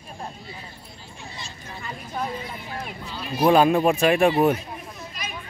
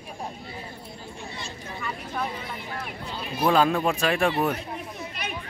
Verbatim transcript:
गोल हान्नुपर्छ है त गोल